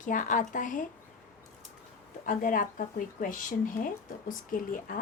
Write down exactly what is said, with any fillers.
क्या आता है। तो अगर आपका कोई क्वेश्चन है तो उसके लिए आप